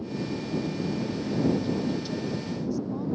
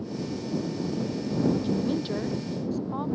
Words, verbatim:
In winter, there's coffee